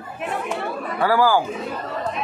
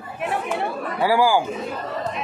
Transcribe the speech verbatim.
Ano mo?